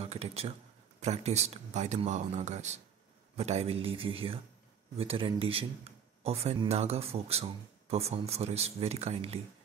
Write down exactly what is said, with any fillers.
architecture practiced by the Mao Nagas, but I will leave you here with a rendition of a Naga folk song performed for us very kindly